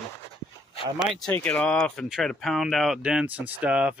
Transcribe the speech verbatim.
I might take it off and try to pound out dents and stuff.